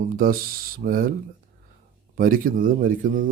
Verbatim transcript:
മുംതാസ് മഹൽ മരിക്കുന്നത് മരിക്കുന്നത്